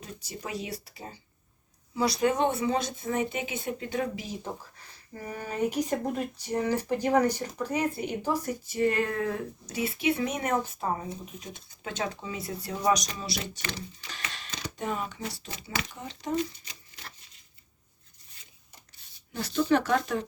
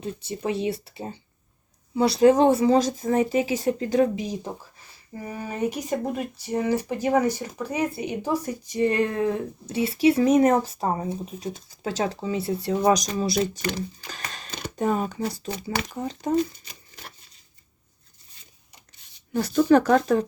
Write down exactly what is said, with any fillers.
будуть ці поїздки. Можливо, зможете знайти якийсь підробіток. Якісь будуть несподівані сюрпризи і досить різкі зміни обставин будуть тут в початку місяця у вашому житті. Так, наступна карта. Наступна карта